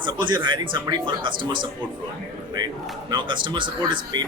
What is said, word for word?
Suppose you're hiring somebody for a customer support role, right? Now, customer support is painful.